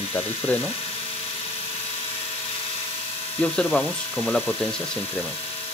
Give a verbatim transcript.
quitar el freno y observamos cómo la potencia se incrementa.